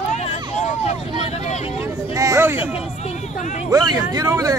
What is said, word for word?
William, William, get over there.